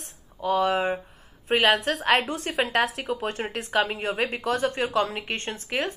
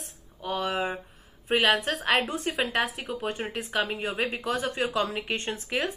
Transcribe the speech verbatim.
or freelancers, I do see fantastic opportunities coming your way because of your communication skills.